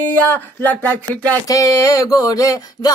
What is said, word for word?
लटा छिटा के गोरे